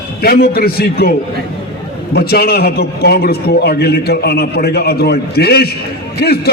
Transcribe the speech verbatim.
democracy को बचाना है तो कांग्रेस को आगे लेकर आना पड़ेगा, अदरवाइज देश किस